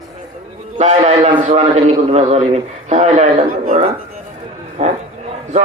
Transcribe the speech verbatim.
লা ইলাহা ইল্লা আনতা সুবহানাকা ইন্নী কুনতু মিনাজ জালিমিন। লা ইলাহা ইল্লা আনতা, হ্যাঁ